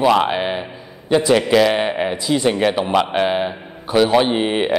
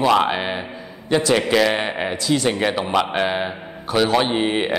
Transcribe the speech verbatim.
話誒一隻嘅誒雌性嘅動物誒，佢可以誒